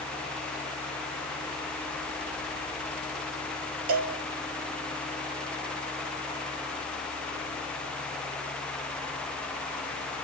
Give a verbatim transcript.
(no speech)